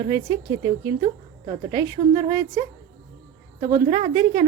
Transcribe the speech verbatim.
হয়েছে, খেতেও কিন্তু ততটাই সুন্দর হয়েছে। তো বন্ধুরা আর দেরি কেন